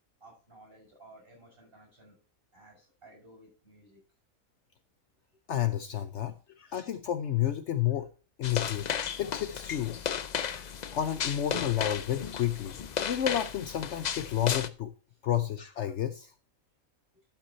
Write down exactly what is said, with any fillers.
of knowledge or emotion connection as I do with music. I understand that. I think for me, music is more immediate. It hits you on an emotional level very quickly. Visual art can sometimes take longer to process, I guess.